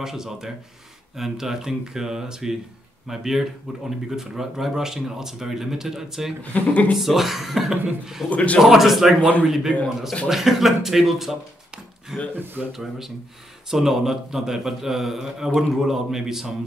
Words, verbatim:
brushes out there, and I think uh, as we my beard would only be good for dry, dry brushing and also very limited, I'd say. So or just, oh, just like one really big yeah. one as well, like tabletop yeah. dry brushing. So no, not not that, but uh, I wouldn't rule out maybe some